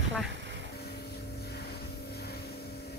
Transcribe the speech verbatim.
ខ្លះ